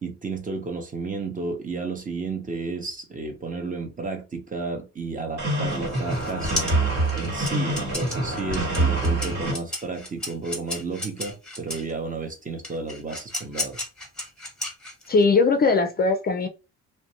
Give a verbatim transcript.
y tienes todo el conocimiento y ya lo siguiente es eh, ponerlo en práctica y adaptarlo a cada caso en sí. Entonces sí es como un poco más práctico, un poco más lógica, pero ya una vez tienes todas las bases fundadas. Sí, yo creo que de las cosas que a mí